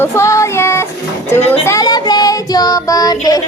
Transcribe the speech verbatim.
For yes, to celebrate your birthday.